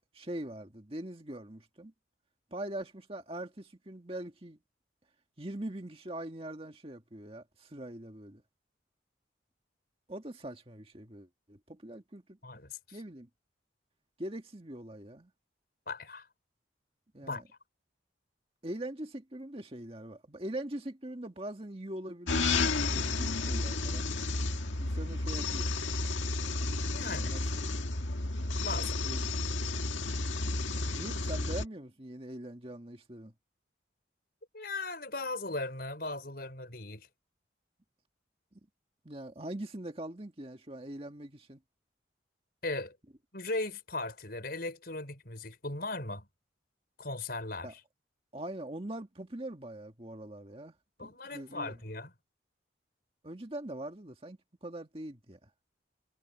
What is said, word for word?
şey vardı. Deniz görmüştüm. Paylaşmışlar. Ertesi gün belki yirmi bin kişi aynı yerden şey yapıyor ya. Sırayla böyle. O da saçma bir şey böyle. Popüler kültür ne Maalesef. bileyim. Gereksiz bir olay ya. Bayağı. Yani Bayağı. eğlence sektöründe şeyler var. Eğlence sektöründe bazen iyi olabiliyor. Kötü şeyler falan. İnsanı şey yapıyor. Yani Nasıl? bazen. Değil. Değil mi? Sen beğenmiyor musun yeni eğlence anlayışlarını? Yani bazılarını bazılarını değil. Ya hangisinde kaldın ki yani şu an eğlenmek için? E, Rave partileri, elektronik müzik bunlar mı? Ya Konserler. aynen onlar popüler bayağı bu aralar ya. Ben Onlar hep vardı görüyorum. ya. Önceden de vardı da sanki bu kadar değildi ya.